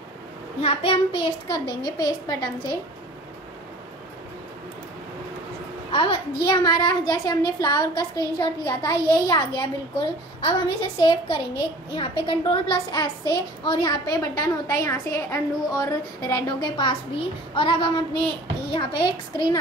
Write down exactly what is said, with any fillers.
यहाँ पे हम पेस्ट कर देंगे पेस्ट बटन से। अब ये हमारा जैसे हमने फ्लावर का स्क्रीनशॉट लिया था यही आ गया बिल्कुल। अब हम इसे सेव करेंगे यहाँ पे कंट्रोल प्लस एस से, और यहाँ पे बटन होता है यहाँ से अंडू और रेडो के पास भी। और अब हम अपने यहाँ पे एक स्क्रीन